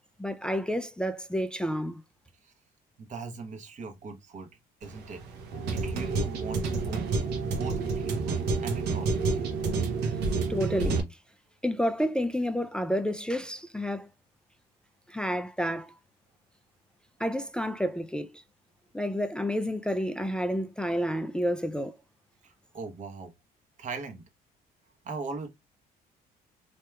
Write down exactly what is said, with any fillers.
But I guess that's their charm. That's the mystery of good food, isn't it? It leaves you wanting more, both flavors and technology. Totally. It got me thinking about other dishes I have had that I just can't replicate. Like that amazing curry I had in Thailand years ago. Oh wow, Thailand. I've always